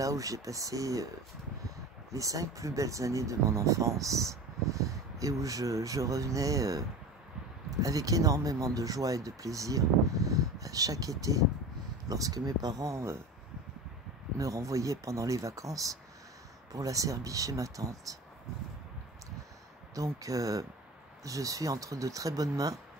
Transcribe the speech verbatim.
Là où j'ai passé euh, les cinq plus belles années de mon enfance et où je, je revenais euh, avec énormément de joie et de plaisir chaque été lorsque mes parents euh, me renvoyaient pendant les vacances pour la Serbie chez ma tante. Donc euh, je suis entre de très bonnes mains